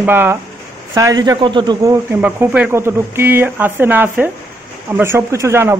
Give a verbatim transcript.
বা সাইজটা কতটুকু কিংবা খোপের কতটুকু কি আছে না আছে আমরা সবকিছু জানাবো।